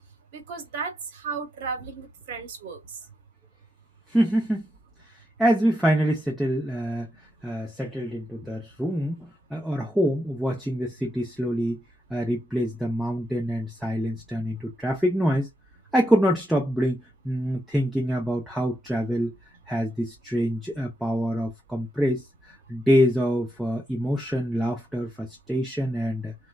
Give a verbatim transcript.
because that's how traveling with friends works. As we finally settle, uh, uh, settled into the room uh, or home, watching the city slowly uh, replace the mountain and silence turn into traffic noise, I could not stop bring, mm, thinking about how travel has this strange uh, power of compress days of uh, emotion, laughter, frustration, and